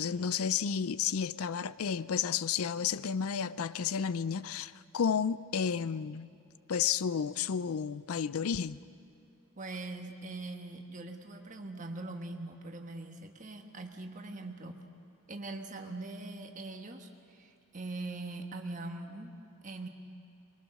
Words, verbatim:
Entonces, no sé si, si estaba eh, pues asociado ese tema de ataque hacia la niña con em, pues su, su país de origen. Pues eh, yo le estuve preguntando lo mismo, pero me dice que aquí, por ejemplo, en el salón de ellos, eh, habían en